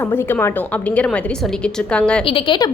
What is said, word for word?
சம்மதிக்க மாட்டோம் அப்படிங்கிற மாதிரி சொல்லிக்கிட்டு இருக்காங்க. இதை கேட்ட